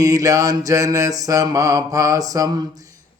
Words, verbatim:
Neelanjana സമാഭാസം